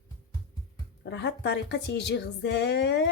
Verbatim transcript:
راه هاد الطريقه تيجي غزال